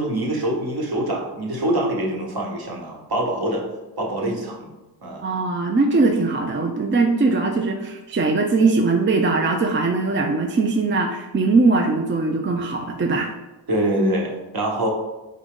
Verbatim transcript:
你一个手你一个手掌你的手掌里面就能放一个香囊，薄薄的薄薄的一层，啊。哦，那这个挺好的，我但最主要就是选一个自己喜欢的味道，然后最好还能有点什么清新呐、明目啊什么作用就更好了，对吧？对对对，然后